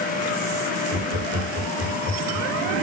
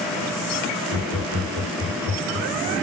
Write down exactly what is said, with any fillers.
(no speech)